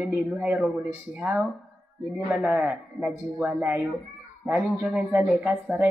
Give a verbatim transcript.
Denu hairongole shihao yedima na najiwa nayo nami njogenza nekasara